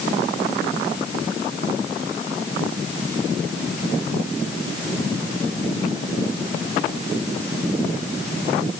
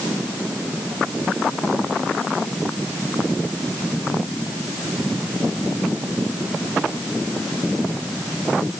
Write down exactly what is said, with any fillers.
(no speech)